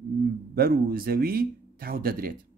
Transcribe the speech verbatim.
بەرو زەوی تاو دەدرێت